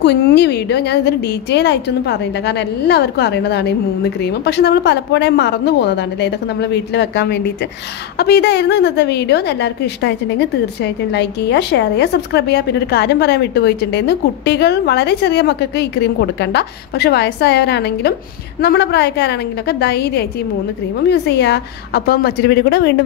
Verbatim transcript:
കുഞ്ഞു വീഡിയോ. ഞാൻ ഇതിന് ഡീറ്റെയിൽ ആയിട്ടൊന്നും പറഞ്ഞില്ല, കാരണം എല്ലാവർക്കും അറിയുന്നതാണ് ഈ മൂന്ന് ക്രീമും. പക്ഷെ നമ്മൾ പലപ്പോഴും മറന്നു പോകുന്നതാണ് അല്ലേ ഇതൊക്കെ നമ്മൾ വീട്ടിൽ വെക്കാൻ വേണ്ടിയിട്ട്. അപ്പോൾ ഇതായിരുന്നു ഇന്നത്തെ വീഡിയോ. എല്ലാവർക്കും ഇഷ്ടമായിട്ടുണ്ടെങ്കിൽ തീർച്ചയായിട്ടും ലൈക്ക് ചെയ്യുക, ഷെയർ ചെയ്യുക, സബ്സ്ക്രൈബ് ചെയ്യുക. പിന്നെ ഒരു കാര്യം പറയാൻ വിട്ടുപോയിട്ടുണ്ടായിരുന്നു, കുട്ടികൾ വളരെ ചെറിയ മക്കൾക്ക് ഈ ക്രീം കൊടുക്കണ്ട, പക്ഷെ വയസ്സായവരാണെങ്കിലും നമ്മുടെ പ്രായക്കാരാണെങ്കിലൊക്കെ ധൈര്യമായിട്ട് ഈ മൂന്ന് ക്രീമും യൂസ് ചെയ്യുക. അപ്പം മറ്റൊരു വീഡിയോ കൂടെ വീണ്ടും